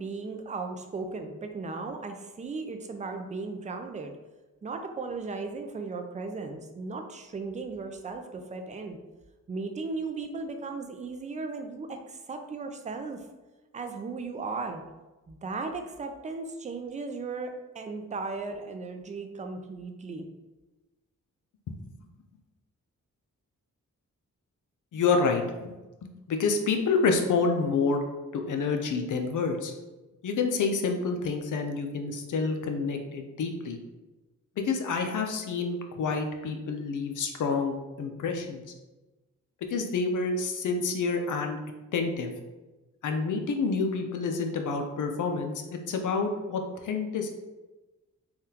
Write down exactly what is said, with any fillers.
being outspoken. But now I see it's about being grounded, not apologizing for your presence, not shrinking yourself to fit in. Meeting new people becomes easier when you accept yourself as who you are. That acceptance changes your entire energy completely. You are right. Because people respond more to energy than words. You can say simple things and you can still connect it deeply. Because I have seen quiet people leave strong impressions because they were sincere and attentive. And meeting new people isn't about performance, it's about authenticity.